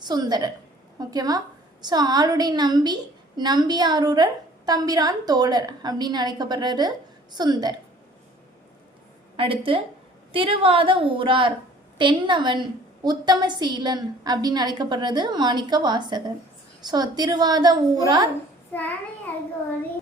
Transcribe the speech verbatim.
சுந்தரர். ஓகேவா? ஸோ ஆளுடை நம்பி, நம்பி ஆரூரர், தம்பிரான் தோழர் அப்படின்னு அழைக்கப்படுறாரு சுந்தர். அடுத்து திருவாத ஊரார், தென்னவன், உத்தமசீலன் அப்படின்னு அழைக்கப்படுறது மாணிக்க வாசகர். ஸோ திருவாத ஊரார்